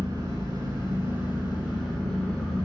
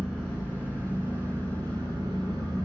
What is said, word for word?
(no speech)